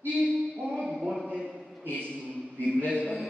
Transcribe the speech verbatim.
If all we wanted is to be blessed by